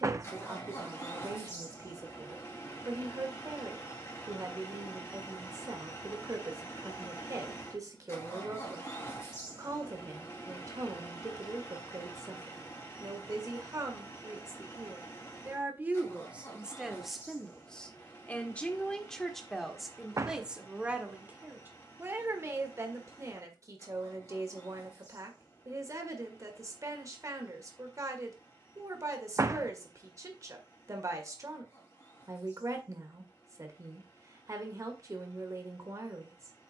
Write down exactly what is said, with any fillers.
Six was occupied by writing this piece of work, when he heard Harry, who had remained in Edmund's cell for the purpose of cutting a peg to secure a rope, called to him in a tone indicative of great suffering. No busy hum greets the ear. There are bugles instead of spindles, and jingling church bells in place of rattling carriages. Whatever may have been the plan of Quito in the days of Huayna Capac, it is evident that the Spanish founders were guided more by the spurs of Pichincha than by astronomy. I regret now, said he, having helped you in your late inquiries,